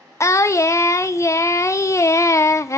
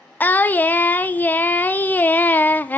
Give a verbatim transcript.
Oh yeah, yeah, yeah.